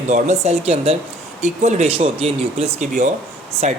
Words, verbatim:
normal cell के अंदर equal ratio होती है न्यूक्लियस की भी और